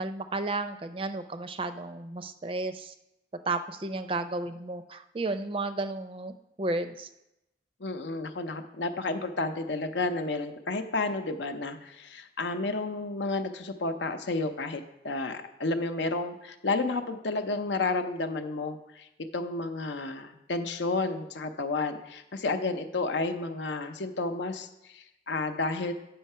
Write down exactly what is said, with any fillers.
Kalma ka lang ganyan, huwag ka masyadong ma-stress, tatapos din 'yang gagawin mo. Iyon yung mga gano'ng words. Mm, naku nap napakaimportante talaga na meron ka kahit paano 'di ba na, ah, merong mga nagsusuporta sa'yo kahit, ah, alam mo yung merong lalo na kapag talagang nararamdaman mo itong mga tensyon sa katawan. Kasi again ito ay mga sintomas, ah, dahil